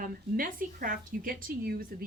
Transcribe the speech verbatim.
Um, Messy Craft, you get to use the